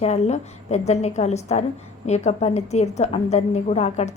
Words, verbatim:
విషయాల్లో పెద్దల్ని కలుస్తారు. మీ యొక్క పనితీరుతో అందరినీ కూడా ఆకట్టుతారు.